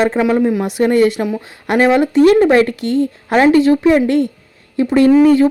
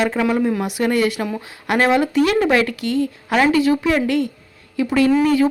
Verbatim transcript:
కార్యక్రమాలు మేము మస్తుగానే చేసినాము అనేవాళ్ళు తీయండి బయటికి, అలాంటివి చూపియండి. ఇప్పుడు ఇన్ని చూ